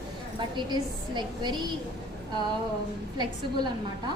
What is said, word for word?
But it is like very flexible అనమాట.